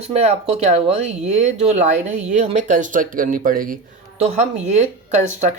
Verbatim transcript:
इसमें आपको क्या हुआ कि ये जो लाइन है ये हमें कंस्ट्रक्ट करनी पड़ेगी। तो हम ये कंस्ट्रक्शन